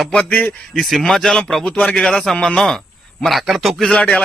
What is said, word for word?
సంపత్తి ఈ సింహాచలం ప్రభుత్వానికి కదా సంబంధం. మరి అక్కడ తొక్కిసలాట ఎలా